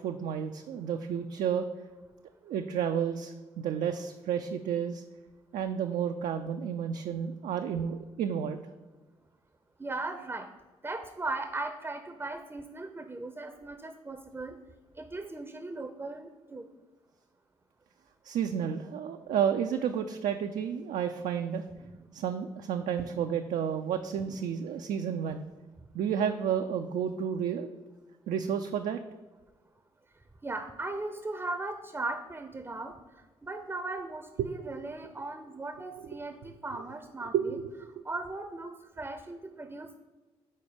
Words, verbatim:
foot miles. The future it travels, the less fresh it is, and the more carbon emission are in, involved. Yeah, right. That's why I try to buy seasonal produce as much as possible. It is usually local too. Seasonal. Uh, uh, is it a good strategy? I find some sometimes forget uh, what's in season, season when. Do you have a, a go-to re- resource for that? Yeah, I used to have a chart printed out, but now I mostly rely on what I see at the farmer's market or what looks fresh in the produce